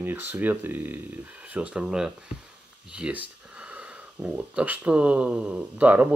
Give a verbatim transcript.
у них свет и все остальное есть. Вот. Так что, да, работа.